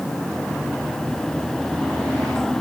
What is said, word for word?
(no speech)